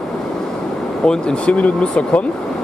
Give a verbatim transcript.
Und in vier Minuten müsst ihr kommen.